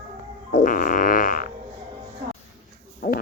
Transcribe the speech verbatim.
(no speech)